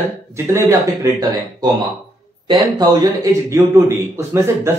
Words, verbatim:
जितने भी आपके क्रेडिटर हैं, comma ten thousand is due to D, उसमें से दस